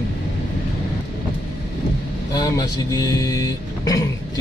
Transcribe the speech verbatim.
Nah, masih di